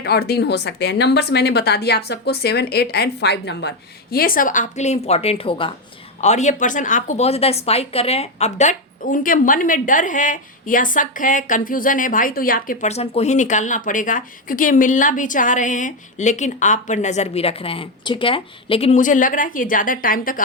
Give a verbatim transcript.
और दिन हो सकते हैं। नंबर्स मैंने बता दिया आप सबको, seven eight and five number, ये सब आपके लिए इंपॉर्टेंट होगा। और ये पर्सन आपको बहुत ज़्यादा स्पाइक कर रहे हैं, अब डर उनके मन में डर है या शक है, कन्फ्यूज़न है भाई, तो ये आपके पर्सन को ही निकालना पड़ेगा, क्योंकि ये मिलना भी चाह रहे हैं लेकिन आप पर नज़र भी रख रहे हैं, ठीक है। लेकिन मुझे लग रहा है कि ये ज़्यादा टाइम तक